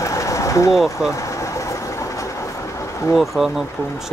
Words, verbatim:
Плохо. Плохо оно получается.